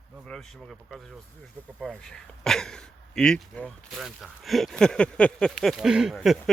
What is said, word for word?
Dobra, już się mogę pokazać, już dokopałem się. I? Do pręta.